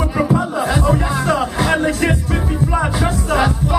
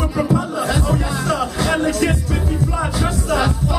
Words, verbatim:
propeller. Oh yes sir, elegant, fifty fly dresser.